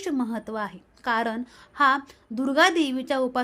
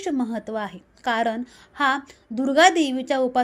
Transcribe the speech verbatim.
महत्त्व आहे, कारण हा दुर्गा देवीच्या उपासनेचा